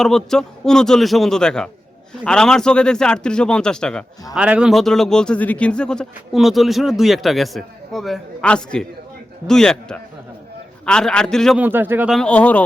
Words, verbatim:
সর্বোচ্চ উনচল্লিশশো পর্যন্ত দেখা, আর আমার চোখে দেখছে আটত্রিশশো পঞ্চাশ টাকা। আর একজন ভদ্রলোক বলছে যদি কিনছে কোথায় উনচল্লিশশো দুই একটা গেছে আজকে দুই একটা, আর আটত্রিশশো পঞ্চাশ টাকা তো আমি অহরহ